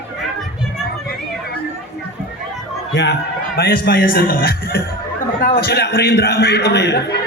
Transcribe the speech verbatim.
Yeah, bias-bias na to. Actually, ako rin yung drummer ito ngayon.